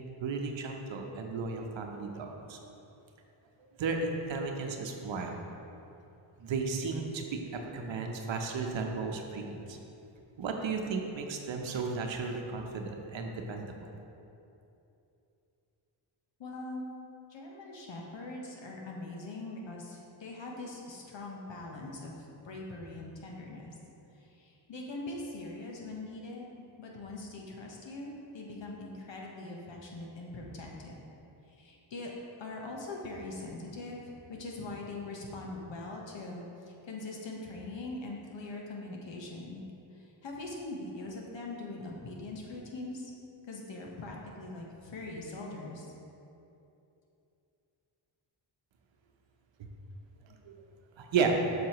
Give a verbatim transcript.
really gentle and loyal family dogs. Their intelligence is wild. They seem to pick up commands faster than most breeds. What do you think makes them so naturally confident and dependable? Well, German Shepherds are amazing because they have this strong balance of bravery and tenderness. They can be serious when needed, but once they trust you, they become incredibly affectionate and protective. They are also very sensitive, which is why they respond well to consistent training and clear communication. Have you seen videos of them doing obedience routines? Because they're practically like furry soldiers. Yeah,